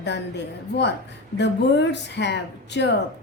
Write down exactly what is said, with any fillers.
done their work. The birds have chirped